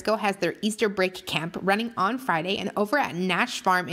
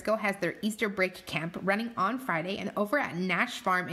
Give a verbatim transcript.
has their Easter break camp running on Friday, and over at Nash Farm